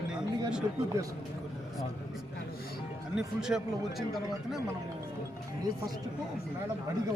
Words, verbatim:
అన్ని కానీ చెప్పి అన్ని ఫుల్ షేప్లో వచ్చిన తర్వాతనే మనం ఏ ఫస్ట్ మేడం బడిగా